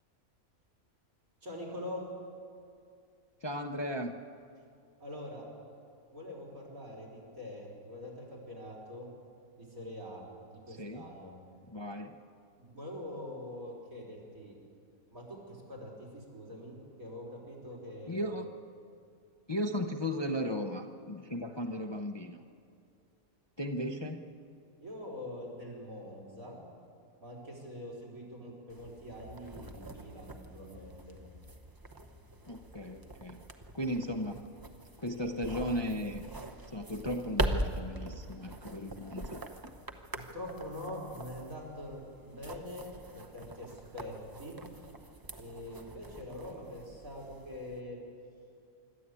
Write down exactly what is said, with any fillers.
Ciao Nicolò, Ciao Andrea. allora volevo parlare di te riguardante il campionato di Serie A di Sì, quest'anno. vai. Volevo chiederti, ma tu che squadra tifi, scusami, che avevo capito Io, che... io sono tifoso della Roma, fin da quando ero bambino. Te invece? Io del Monza, ma anche se ho seguito mo- per molti anni il Milan, naturalmente. Ok, ok. Quindi insomma, questa stagione insomma, purtroppo non è andata benissimo, ecco, per il Monza. Purtroppo no, non è andato bene per tanti aspetti, e invece la Roma pensavo che